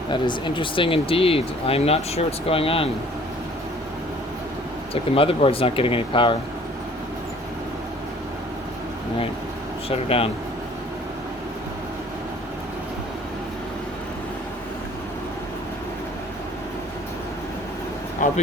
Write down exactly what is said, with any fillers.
That is interesting indeed. I'm not sure what's going on. It's like the motherboard's not getting any power. Alright, shut her down.